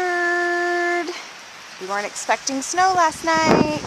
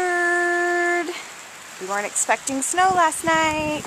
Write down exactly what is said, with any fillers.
We weren't expecting snow last night.